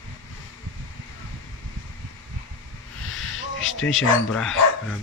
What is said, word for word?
extension bra